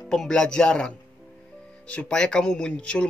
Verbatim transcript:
pembelajaran supaya kamu muncul